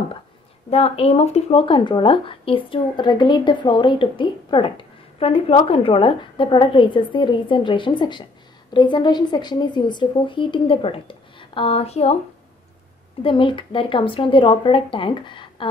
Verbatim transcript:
The aim of the flow controller is to regulate the flow rate of the product. From the flow controller, the product reaches the regeneration section. Regeneration section is used for heating the product. Uh, here, the milk that comes from the raw product tank